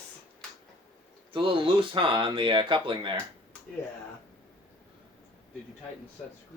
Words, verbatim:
It's a little loose, huh, on the uh, coupling there? Yeah. Did you tighten the set screw?